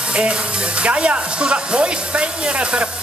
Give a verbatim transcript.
E Gaia, scusa, puoi spegnere per